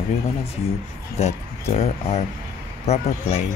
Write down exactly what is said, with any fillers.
every one of you that there are proper place